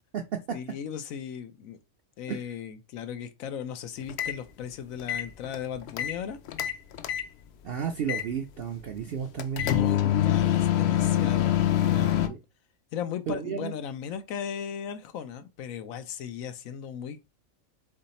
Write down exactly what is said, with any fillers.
Sí, pues sí. Eh, claro que es caro. No sé si viste los precios de la entrada de Bad Bunny ahora. Ah, sí los vi, estaban carísimos también. Muy caras, demasiado. Eran, eran muy, Pero par- bueno, había, eran menos que Arjona, pero igual seguía siendo muy